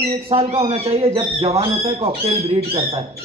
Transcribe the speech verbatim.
एक साल का होना चाहिए जब जवान होता है कॉकटेल ब्रीड करता है।